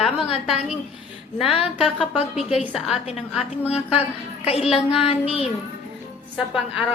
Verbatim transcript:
mga tanging nakakapagbigay sa atin ng ating mga kailanganin sa pang-araw.